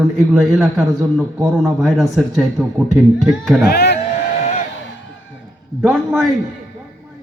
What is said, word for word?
এগুলো এলাকার জন্য করোনা ভাইরাসের চাইতেও কঠিন, ঠিক কিনা? Don't mind